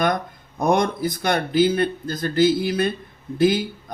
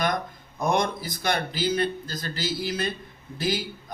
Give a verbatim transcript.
और इसका डी में जैसे डी ई में डी